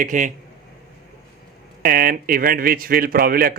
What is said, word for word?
देखें, an event which will probably occur